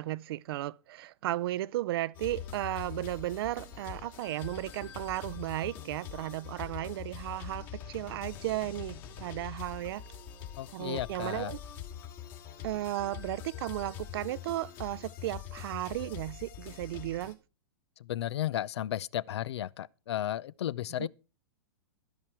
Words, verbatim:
Banget sih kalau kamu ini tuh berarti, eee, bener-bener, eee, apa ya, memberikan pengaruh baik ya terhadap orang lain dari hal-hal kecil aja nih padahal ya, Oh, yang iya, yang mana Kak. itu, eee, berarti kamu lakukannya tuh, eee, setiap hari nggak sih bisa dibilang? Sebenarnya nggak sampai setiap hari ya, Kak, eee, itu lebih Mhm. sering